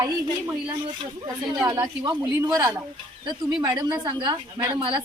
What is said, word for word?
काहीही महिलांवर प्रसंग आला किंवा मुलींवर आला तर तुम्ही मॅडमना सांगा, मॅडम मला